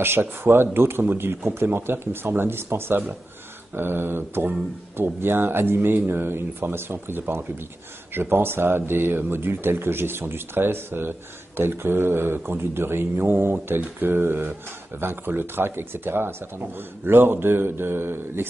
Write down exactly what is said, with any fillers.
à chaque fois d'autres modules complémentaires qui me semblent indispensables euh, pour, pour bien animer une, une formation en prise de parole en public. Je pense à des modules tels que gestion du stress, euh, tels que euh, conduite de réunion, tels que euh, vaincre le trac, et cetera. Un certain nombre. Lors de, de l'expérience